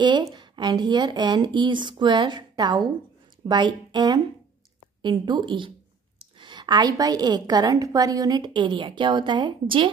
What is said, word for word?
A, and here N E square tau by M into E. I by A current per unit area क्या होता है J,